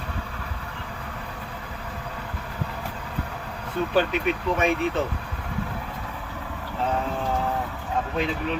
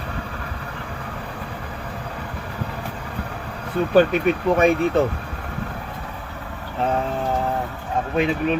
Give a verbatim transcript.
Super tipid po kayo dito. Uh, ako po ay nagluluto